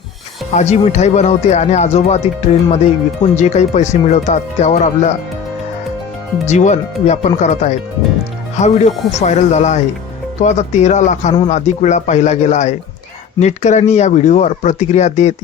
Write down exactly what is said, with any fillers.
आजी मिठाई बनवते आणि आजोबा ती ट्रेनमध्ये विकून जे काही पैसे मिळवतात त्यावर आपला जीवन व्यापन करत आहेत। हा व्हिडिओ खूप व्हायरल झाला आहे। तो आता तेरा लाखांहून अधिक वेळा पाहिला गेला आहे। नेटकऱ्यांनी या व्हिडिओवर प्रतिक्रिया देत